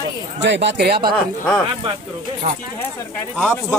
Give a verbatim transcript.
जो बात करिए आप बात करिए। आप बात करोगे। चीज है सरकारी। आप